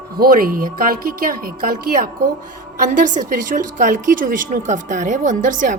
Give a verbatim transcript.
हो रही है। काल्की क्या है? काल्की आपको अंदर से, स्पिरिचुअल काल्की जो विष्णु का अवतार है वो अंदर से